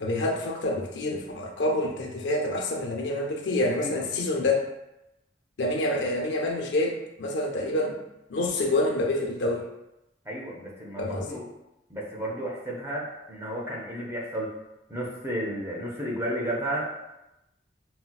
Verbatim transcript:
فبيهدف اكتر بكتير، فارقامه التهديفيه تبقى احسن من لامين يامال بكتير. يعني مثلا السيزون ده لامين يامال مش جايب مثلا تقريبا نص جوان امبابي في الدوري. ايوه بس الموضوع بس برضه احسبها ان هو كان ايه اللي بيحصل، نص نص الاجوان اللي جابها